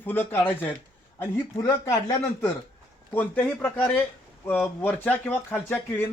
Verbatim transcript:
फुलं काढायची आहेत आणि ही फुलं काढल्यानंतर कोणत्याही प्रकारे वरच्या किंवा खालच्या किडींना